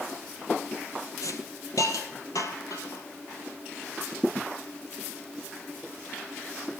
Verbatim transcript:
(no speech)